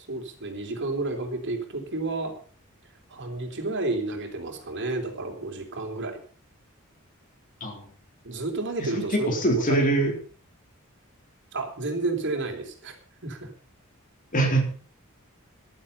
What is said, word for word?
そうですね、にじかんぐらいかけていくときは半日ぐらい投げてますかね。だからごじかんぐらい。あ、ずっと投げてると結構すぐ釣れる。あ、全然釣れないです。